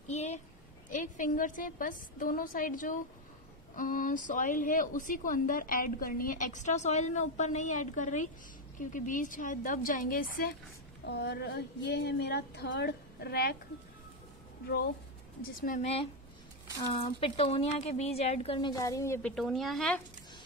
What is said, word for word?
ये एक फिंगर से बस दोनों साइड जो सॉइल है उसी को अंदर ऐड करनी है। एक्स्ट्रा सॉइल मैं ऊपर नहीं ऐड कर रही क्योंकि बीज शायद दब जाएंगे इससे। और ये है मेरा थर्ड रैक रो जिसमें मैं पिटोनिया के बीज ऐड करने जा रही हूँ। ये पिटोनिया है